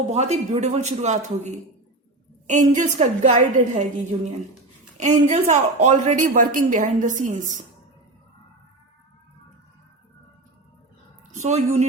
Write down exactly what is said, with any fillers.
बहुत ही ब्यूटीफुल शुरुआत होगी। एंजल्स का गाइडेड है ये union. Angels are already working behind the scenes. So unit